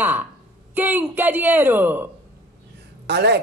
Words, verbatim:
Quem quer dinheiro? Alex.